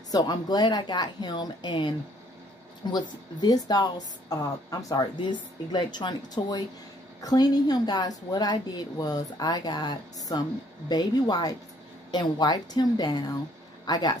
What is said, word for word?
So I'm glad I got him. And with this doll's, uh, I'm sorry, this electronic toy, cleaning him, guys, what I did was I got some baby wipes and wiped him down. I got